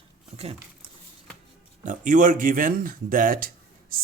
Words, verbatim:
Okay. Now you are given that